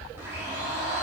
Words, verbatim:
(no speech)